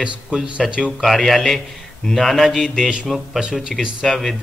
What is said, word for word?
school सचिव कार्यालय, नानाजी देशमुख पशु चिकित्सा